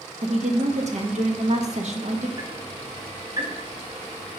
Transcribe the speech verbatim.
that he did not attend during the last session of the